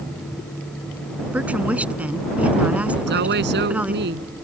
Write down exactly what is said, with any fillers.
Bertram wished then he had not asked the question, oh, wait, so but all me.